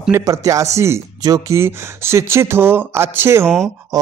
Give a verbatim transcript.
अपने प्रत्याशी जो कि शिक्षित हो, अच्छे हों